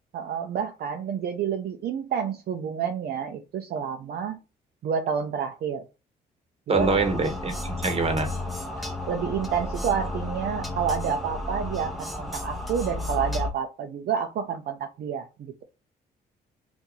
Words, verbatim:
Heeh, bahkan menjadi lebih intens hubungannya itu selama dua tahun terakhir. dua Contohin deh intinya gimana? Lebih intens itu artinya kalau ada apa-apa dia akan kontak aku dan kalau ada apa-apa juga aku akan kontak dia, gitu.